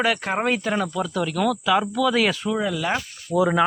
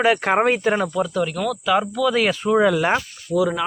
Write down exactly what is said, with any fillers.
கறவை திறனை பொறுத்த வரைக்கும் தற்போதைய சூழலில் ஒரு